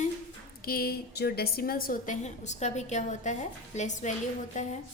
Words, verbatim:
कि जो डेसिमल्स होते हैं उसका भी क्या होता है, प्लेस वैल्यू होता है।